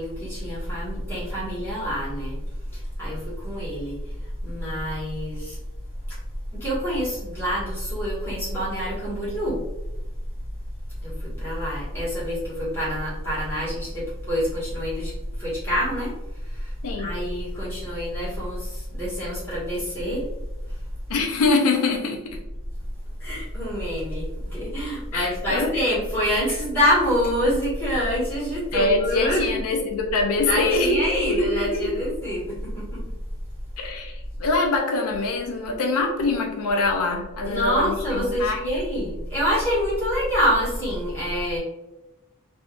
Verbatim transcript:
que tinha fam... tem família lá, né? Aí eu fui com ele. Mas o que eu conheço lá do sul, eu conheço Balneário Camboriú. Eu fui pra lá. Essa vez que eu fui para Paraná, a gente depois continuou indo de, foi de carro, né? Sim. Aí continuei, né? Fomos, descemos pra B C. Um meme. Mas faz tempo, foi antes da música, antes de tudo. É, já tinha descido pra B C. Já tinha ido, já tinha descido. Lá é bacana mesmo, eu tenho uma prima que mora lá. Nossa, você tinha aí. Eu achei muito legal, assim, é...